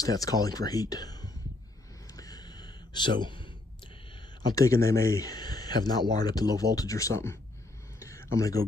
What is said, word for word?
That's calling for heat. So I'm thinking they may have not wired up the low voltage or something. I'm going to go